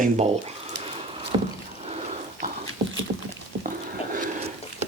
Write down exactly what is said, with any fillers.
bowl.